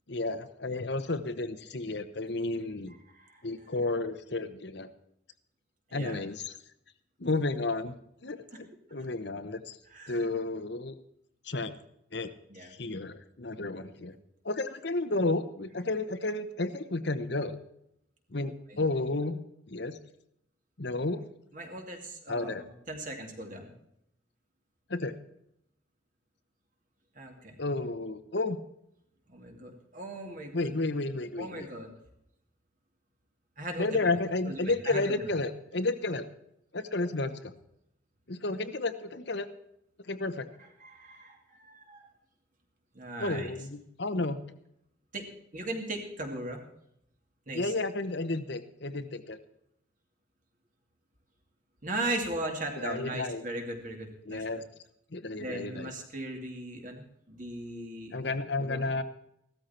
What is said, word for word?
Yeah, I also didn't see it. I mean, the core should, you know. Yeah. Anyways, moving on. Moving on. Let's do check it Yeah. here. Another one here. Okay, we can go. We- I can. I can. I think we can go. I mean, Wait. oh yes, no. My ult is Oh, uh, there. ten seconds cooldown. Okay. Okay. Oh, oh. Oh my god. Oh my god. Wait, wait, wait, wait, Oh wait, my wait. god. I had There, there. I, ultimate. I, I did Ultimate. I kill it. I had did kill ultimate. it. I did kill it. Let's go. Let's go. Let's go. Let's go. We can kill it. We can kill it. Okay, perfect. Nice. Oh, oh no. Take. You can take Kagura. Yeah, Nice. yeah. I, can, I did take. I did take it. Nice one shot Yeah, down. you Nice. died. Very good. Very good. Nice one. Yes. You died. You died. Then You you died. must clear the uh, the I'm gonna. I'm gonna.